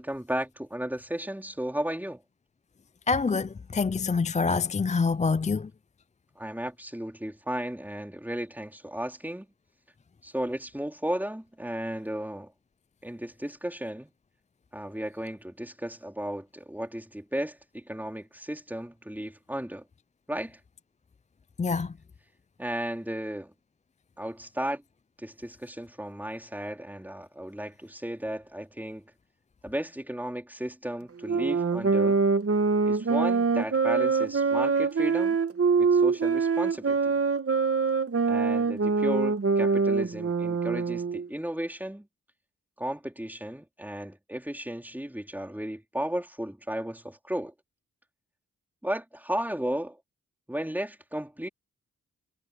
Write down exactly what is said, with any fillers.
Come back to another session. So, how are you? I'm good. Thank you so much for asking. How about you? I'm absolutely fine and really thanks for asking. So, let's move further. And uh, in this discussion, uh, we are going to discuss about what is the best economic system to live under, right? Yeah. And uh, I would start this discussion from my side, and uh, I would like to say that I think the best economic system to live under is one that balances market freedom with social responsibility. And the pure capitalism encourages the innovation, competition, and efficiency, which are very powerful drivers of growth. But, however, when left completely